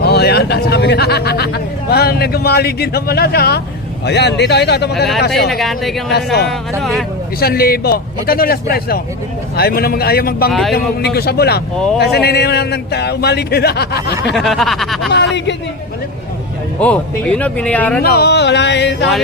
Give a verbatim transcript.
Oh, yan, sabi nga. Parang nagmaligid na pala siya ha. Oh, yan, dito, ito, ito magkano kaso. Nag-aantay, nag-aantay kang ano, ano ha? Isang libo. Magkano last price no? Ayaw mo na mag, ayaw magbanggit na mag-negosyable ha. Kasi nene mo lang umaligid ha. Umaligid eh. Oh, yun na, binayaran na. Wala eh.